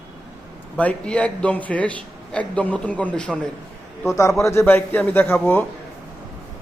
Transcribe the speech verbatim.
বাইকটি একদম ফ্রেশ, একদম নতুন কন্ডিশনের। তো তারপরে যে বাইকটি আমি দেখাবো